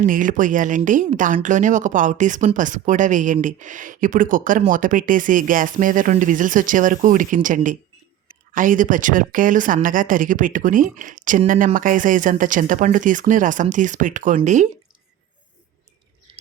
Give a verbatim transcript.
నీళ్లు పోయాలండి. దాంట్లోనే ఒక పావు టీ స్పూన్ పసుపు కూడా వేయండి. ఇప్పుడు కుక్కర్ మూత పెట్టేసి గ్యాస్ మీద రెండు విజిల్స్ వచ్చే వరకు ఉడికించండి. ఐదు పచ్చిమిరపకాయలు సన్నగా తరిగి పెట్టుకుని చిన్న నిమ్మకాయ సైజు అంత చింతపండు తీసుకుని రసం తీసి పెట్టుకోండి.